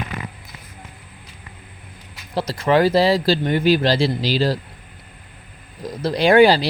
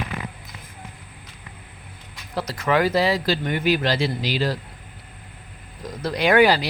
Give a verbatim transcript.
Got The Crow there, good movie, but I didn't need it. The area I'm in